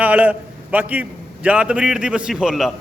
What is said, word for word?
ਨਾਲ। ਬਾਕੀ ਜਾਤ ਬਰੀਡ ਦੀ ਬੱਸੀ ਫੁੱਲ ਆ।